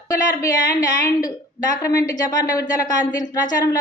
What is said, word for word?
regular and and document జపాన్లో విడుదల కాంతి ప్రచారంలో